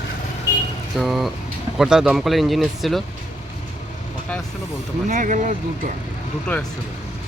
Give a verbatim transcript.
তো কটা দমকলের ইঞ্জিন এসেছিল? কটা এসেছিল বলতে পারছি না, দুটো দুটো এসেছিল।